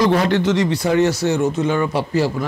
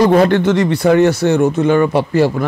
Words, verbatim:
গুৱাহাটীত যদি বিচাৰি আছে ৰৌতুলাৰ পাপি আপোনাৰ